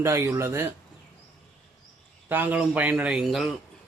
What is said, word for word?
உண்டாகியுள்ளது. தாங்களும் பயனடையுங்கள்.